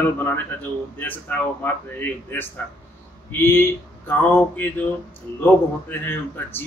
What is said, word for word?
बनाने का जो उद्देश्य था वो मात्र यही उद्देश्य था कि गांव के जो लोग होते हैं उनका